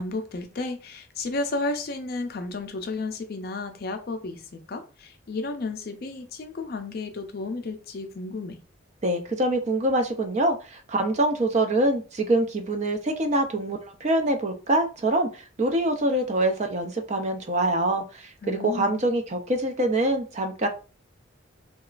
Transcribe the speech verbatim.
반복될 때 집에서 할 수 있는 감정 조절 연습이나 대화법이 있을까? 이런 연습이 친구 관계에도 도움이 될지 궁금해. 네, 그 점이 궁금하시군요. 감정 조절은 지금 기분을 색이나 동물로 표현해 볼까?처럼 놀이 요소를 더해서 연습하면 좋아요. 그리고 음, 감정이 격해질 때는 잠깐